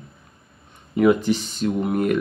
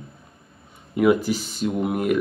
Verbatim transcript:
Io ti ciúme ele.